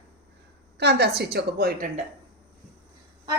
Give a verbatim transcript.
കാന്താ സ്റ്റിച്ചൊക്കെ പോയിട്ടുണ്ട്.